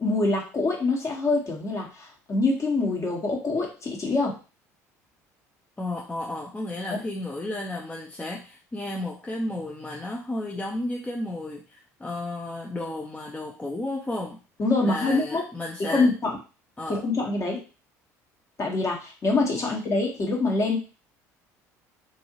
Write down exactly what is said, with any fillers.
mùi lạc cũ ấy, nó sẽ hơi kiểu như là như cái mùi đồ gỗ cũ ấy, chị chị biết không? Ờ, ờ, ờ, có nghĩa là khi ngửi lên là mình sẽ nghe một cái mùi mà nó hơi giống với cái mùi ờ, đồ mà đồ cũ á, phải không? Đúng rồi, mà hơi mốc Là mốc mình thì sẽ không chọn thì ờ không chọn cái đấy. Tại vì là nếu mà chị chọn cái đấy thì lúc mà lên